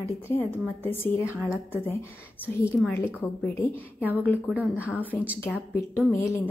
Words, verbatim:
ಮಾಡಿದರೆ ಅದು ಮತ್ತೆ ಸೀರೆ ಹಾಳಾಗ್ತದೆ. ಸೊ ಹೀಗೆ ಮಾಡಲಿಕ್ಕೆ ಹೋಗಬೇಡಿ. ಯಾವಾಗಲೂ ಕೂಡ ಒಂದು ಹಾಫ್ ಇಂಚ್ ಗ್ಯಾಪ್ ಬಿಟ್ಟು ಮೇಲಿಂದ